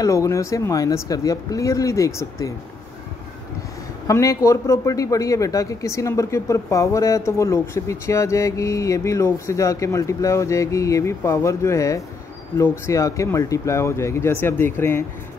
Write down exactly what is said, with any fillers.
लोगों ने उसे माइनस कर दिया, आप क्लियरली देख सकते हैं। हमने एक और प्रॉपर्टी पढ़ी है बेटा कि किसी नंबर के ऊपर पावर है तो वो लॉग से पीछे आ जाएगी, ये भी लॉग से जाके मल्टीप्लाई हो जाएगी, ये भी पावर जो है लॉग से आके मल्टीप्लाई हो जाएगी। जैसे आप देख रहे हैं